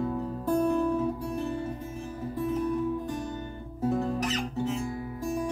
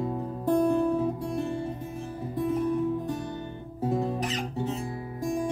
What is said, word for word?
(no speech)